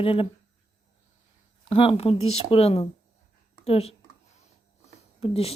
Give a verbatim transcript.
Görelim. Ha, bu diş buranın. Dur. Bu diş.